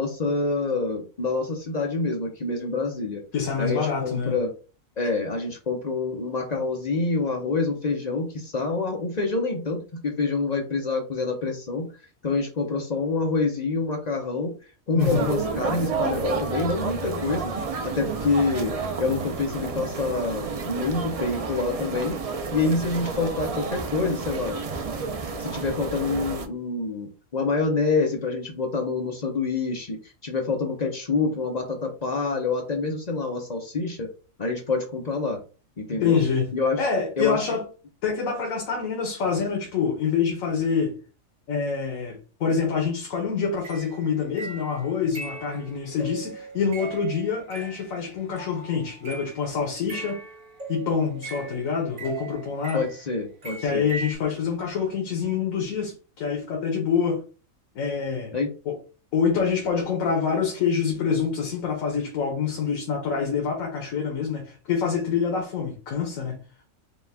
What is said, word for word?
nossa, da nossa cidade mesmo, aqui mesmo em Brasília. Porque sai A mais gente barato, né? compra, é, a gente compra um, um macarrãozinho, um arroz, um feijão, quiçá, um, ar- um feijão nem tanto, porque feijão não vai precisar cozinhar na pressão. Então a gente compra só um arrozinho, um macarrão, compra Uhum. algumas carnes para levar também, não muita coisa, até porque eu não tô pensando em passar muito tempo lá também. E aí se a gente faltar qualquer coisa, sei lá, se tiver faltando um- um- uma maionese para a gente botar no, no sanduíche, tiver faltando um ketchup, uma batata palha, ou até mesmo, sei lá, uma salsicha, a gente pode comprar lá, entendeu? E Entendi. eu acho, É, eu eu acho acho. até que dá para gastar menos fazendo, tipo, em vez de fazer, é, por exemplo, a gente escolhe um dia para fazer comida mesmo, né, um arroz e uma carne, que nem você disse, e no outro dia a gente faz, tipo, um cachorro quente. Leva, tipo, uma salsicha e pão só, tá ligado? Ou compra o pão Pode lá, ser, pode que aí a ser. gente pode fazer um cachorro quentezinho um dos dias, que aí fica até de boa. É, Aí, ou, ou então a gente pode comprar vários queijos e presuntos assim para fazer tipo alguns sanduíches naturais e levar para a cachoeira mesmo, né? Porque fazer trilha dá fome, cansa, né?